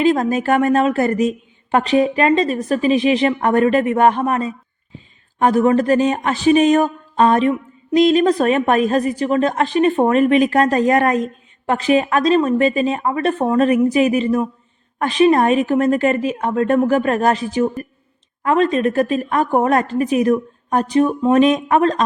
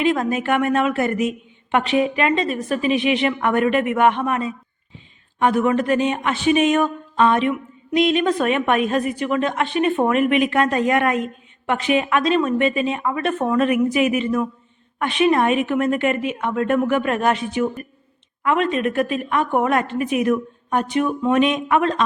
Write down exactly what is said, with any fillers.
തേടി വന്നേക്കാമെന്നവൾ കരുതി. പക്ഷേ രണ്ടു ദിവസത്തിന് ശേഷം അവരുടെ വിവാഹമാണ്. അതുകൊണ്ട് തന്നെ അശ്വിനെയോ ആരും നീലിമ സ്വയം പരിഹസിച്ചുകൊണ്ട് അശ്വിനെ ഫോണിൽ വിളിക്കാൻ തയ്യാറായി. പക്ഷേ അതിനു മുൻപേ തന്നെ അവളുടെ ഫോൺ റിങ് ചെയ്തിരുന്നു. അശ്വിൻ ആയിരിക്കുമെന്ന് കരുതി അവളുടെ മുഖം പ്രകാശിച്ചു. അവൾ തിടുക്കത്തിൽ ആ കോൾ അറ്റൻഡ് ചെയ്തു. അച്ചു മോനെ, അവൾ